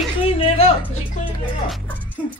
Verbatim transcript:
She cleaned it up. She cleaned it up.